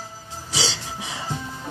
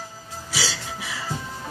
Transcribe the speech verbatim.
(no speech)